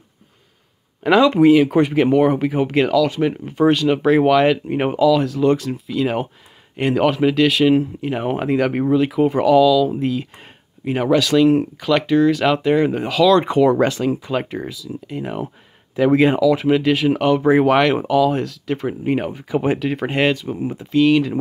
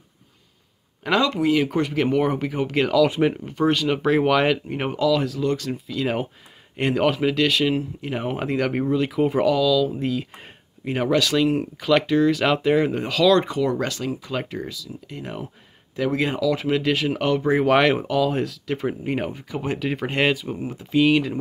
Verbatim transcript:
And I hope we, of course, we get more. I hope we hope we get an ultimate version of Bray Wyatt, you know, all his looks and, you know, and the Ultimate Edition. You know, I think that'd be really cool for all the, you know, wrestling collectors out there, the hardcore wrestling collectors, you know, that we get an Ultimate Edition of Bray Wyatt with all his different, you know, a couple of different heads with, with the Fiend and